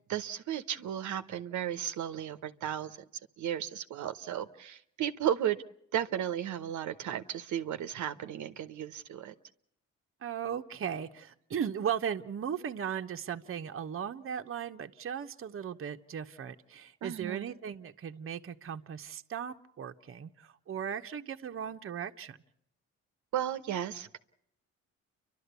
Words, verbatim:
the switch will happen very slowly over thousands of years as well. So people would definitely have a lot of time to see what is happening and get used to it. Okay. Well, then moving on to something along that line, but just a little bit different. Is there Hmm. anything that could make a compass stop working or actually give the wrong direction? Well, yes,